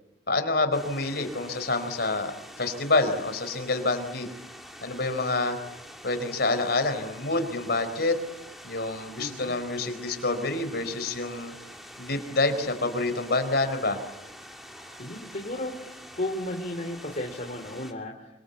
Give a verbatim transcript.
Paano nga ba pumili kung sasama sa festival o sa single band gig? Ano ba yung mga pwedeng isaalang-alang? Yung mood, yung budget, yung gusto ng music discovery versus yung deep dive sa paboritong banda, ano ba? Siguro siguro kung mahina yung pasensya mo na una,